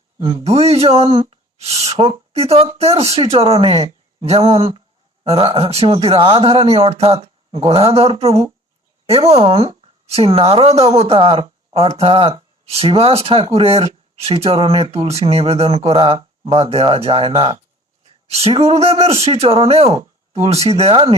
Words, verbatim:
দুইজন শক্তিতত্ত্বের শ্রীচরণে, যেমন শ্রীমতী রাধারানী অর্থাৎ গদাধর প্রভু এবং শ্রী নারদ অবতার অর্থাৎ শ্রীবাস ঠাকুরের শ্রীচরণে তুলসী নিবেদন করা বা দেওয়া যায় না। শ্রী গুরুদেবের শ্রীচরণেও তুলসী দেয়া